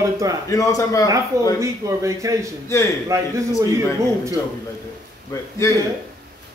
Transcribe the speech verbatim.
the time. You know what I'm talking about? Not for like, a week or a vacation. Yeah. Like, this is where you move to. Like that. But, yeah. yeah.